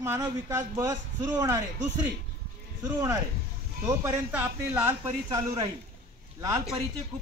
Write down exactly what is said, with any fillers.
मानव विकास बस सुरू होणार आहे, दुसरी सुरू होणार आहे, तोपर्यंत आपली लाल परी चालू राहील। लाल परीचे खूप